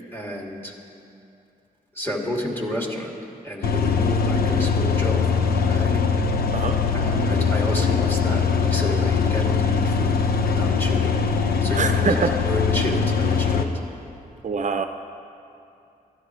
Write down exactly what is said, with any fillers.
And so I brought him to a restaurant, and he removed like a small jar from the bag. Uh-huh. And I asked him, what's that? And he said, well, you get food without chili. So we're in chili to the restaurant. Wow.